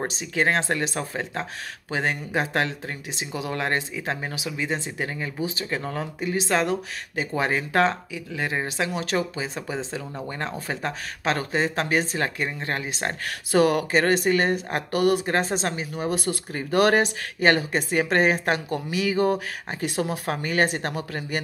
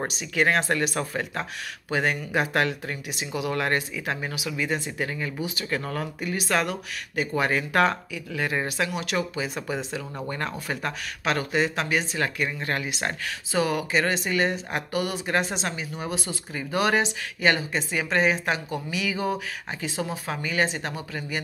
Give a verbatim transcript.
Si quieren hacerle esa oferta, pueden gastar treinta y cinco dólares. Y también no se olviden, si tienen el booster que no lo han utilizado, de cuarenta y le regresan ocho, pues se puede ser una buena oferta para ustedes también si la quieren realizar. So, quiero decirles a todos, gracias a mis nuevos suscriptores y a los que siempre están conmigo. Aquí somos familias y estamos aprendiendo